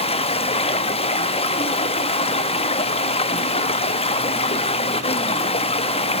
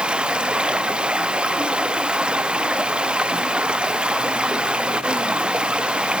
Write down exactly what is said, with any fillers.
(no speech)